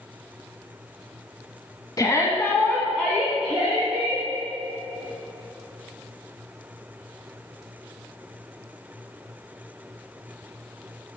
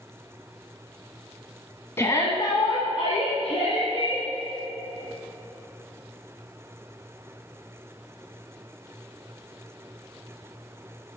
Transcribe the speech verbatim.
Ten dollars? Are you kidding me?